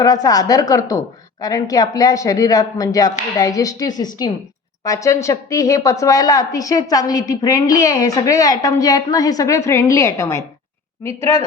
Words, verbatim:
ईश्वराचा आदर करतो, कारण की आपल्या शरीरात म्हणजे आपली डायजेस्टिव्ह सिस्टीम, पाचनशक्ती हे पचवायला अतिशय चांगली, ती फ्रेंडली आहे. हे सगळे ॲटम जे आहेत ना, हे सगळे फ्रेंडली ॲटम आहेत. मित्र